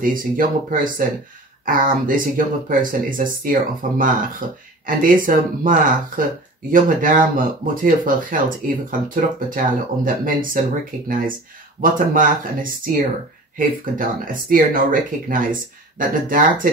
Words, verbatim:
Deze jonge person, um, deze jonge person is een stier of een maag. En deze maag, jonge dame, moet heel veel geld even gaan terugbetalen, omdat mensen recognize wat een maag en een stier heeft gedaan. Een stier nou recognize dat de data